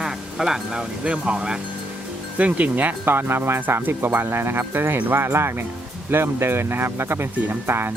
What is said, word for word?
ากฝรั่งเราเนี่ยเริ่มออกแล้วซึ่งกิ่งเนี้ยตอนมาประมาณสามสิบกว่าวันแล้วนะครับก็จะเห็นว่ารากเนี่ยเริ่มเดินนะครับแล้วก็เป็นสีน้ำตาล